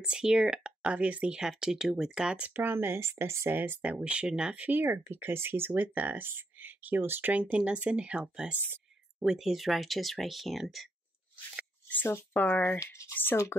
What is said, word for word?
here obviously have to do with God's promise that says that we should not fear because He's with us. He will strengthen us and help us with His righteous right hand. So far, so good.